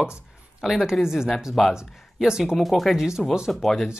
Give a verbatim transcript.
além daqueles snaps base. E assim como qualquer distro, você pode adicionar